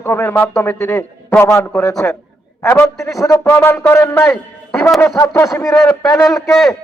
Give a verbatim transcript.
কমের মাধ্যমে তিনি প্রমাণ করেছেন। এবং তিনি শুধু প্রমাণ করেন নাই, কিভাবে ছাত্র শিবিরের প্যানেলকে